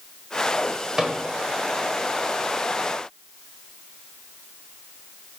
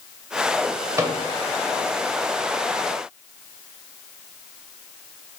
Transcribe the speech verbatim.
(no speech)